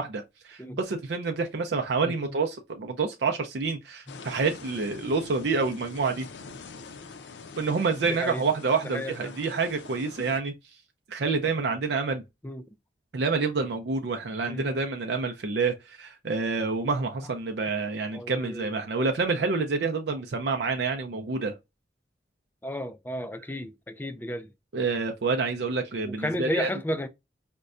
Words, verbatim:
واحدة. قصة الفيلم ده بتحكي مثلًا حوالي متوسط متوسط عشر سنين في حياة ال الأسرة دي أو المجموعة دي. وإن هم إزاي دي نجحوا حقيقة، واحدة، دي واحدة، ودي حقيقة ح فعلًا. دي حاجة كويسة يعني تخلّي دايمًا عندنا أمل، إمم. الأمل يفضل موجود وإحنا اللي إمم. عندنا دايمًا الأمل في الله، آآ ومهما حصل نبقى يعني نكمّل زي ما إحنا، والأفلام الحلوة اللي زي دي هتفضل مسمّعة معانا يعني وموجودة. آه، آه، أكيد، أكيد بجد. آآ فؤاد عايز أقول لك وكانت بالنسبة لي هي يعني حقبة جم